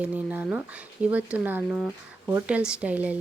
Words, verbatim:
ನಾನು ಇವತ್ತು ನಾನು ಹೋಟೆಲ್ ಸ್ಟೈಲಲ್ಲಿ